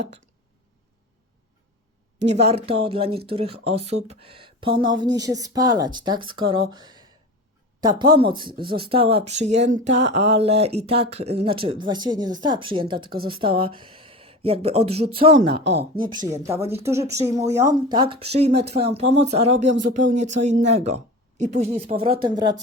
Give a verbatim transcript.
Nie warto dla niektórych osób ponownie się spalać, tak? Skoro ta pomoc została przyjęta, ale i tak, znaczy właściwie nie została przyjęta, tylko została jakby odrzucona. O, nie przyjęta, bo niektórzy przyjmują, tak? Przyjmę Twoją pomoc, a robią zupełnie co innego. I później z powrotem wracają.